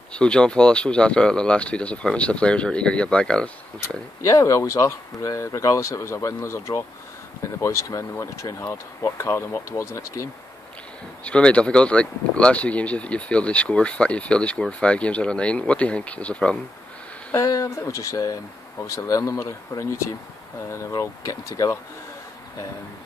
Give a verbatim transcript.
So John Paul, I suppose after the last two disappointments, the players are eager to get back at it on Friday. Yeah, we always are. Uh, regardless if it was a win, lose or draw, I think the boys come in and want to train hard, work hard and work towards the next game. It's going to be difficult. Like the last two games, you, you feel they scored. You feel they scored five games out of nine. What do you think is the problem? Uh, I think we're just um, obviously learning. We're a, we're a new team and we're all getting together. Um,